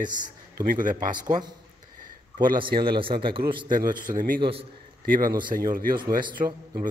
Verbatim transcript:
Es domingo de Pascua. Por la señal de la Santa Cruz de nuestros enemigos, líbranos, Señor Dios nuestro.